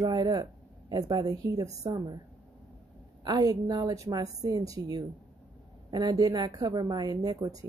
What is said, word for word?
dried up as by the heat of summer. I acknowledged my sin to you, and I did not cover my iniquity.